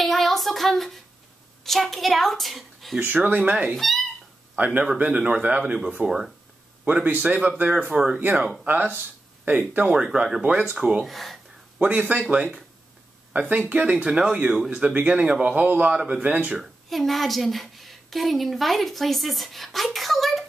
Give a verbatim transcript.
May I also come check it out? You surely may. I've never been to North Avenue before. Would it be safe up there for, you know, us? Hey, don't worry, Cracker Boy, it's cool. What do you think, Link? I think getting to know you is the beginning of a whole lot of adventure. Imagine getting invited places by colored